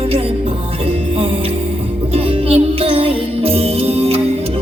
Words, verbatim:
เริ่มอ่อนแอยิ้มมาอย่างนี้